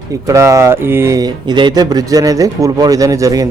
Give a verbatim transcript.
ఇక్కడ ఈ ఇదైతే బ్రిడ్జ్ అనేది కూలిపోవడం ఇదనేది జరిగింది.